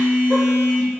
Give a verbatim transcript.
(no speech)